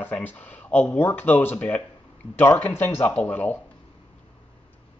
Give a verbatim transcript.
things. I'll work those a bit, darken things up a little.